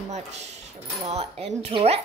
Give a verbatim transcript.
much more into it.